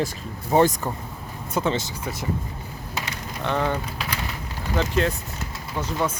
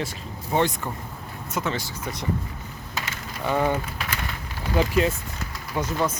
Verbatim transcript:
Wojsko. Co tam jeszcze chcecie? E, chleb jest, warzywa są,